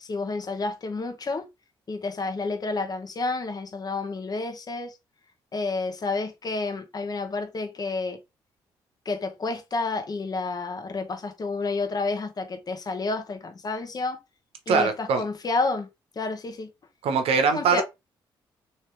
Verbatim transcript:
si vos ensayaste mucho y te sabes la letra de la canción, la has ensayado mil veces, eh, sabes que hay una parte que, que te cuesta y la repasaste una y otra vez hasta que te salió, hasta el cansancio, y claro, estás como, confiado. Claro, sí, sí. Como que gran parte...